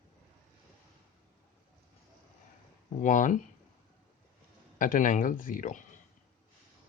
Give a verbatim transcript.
one at an angle zero.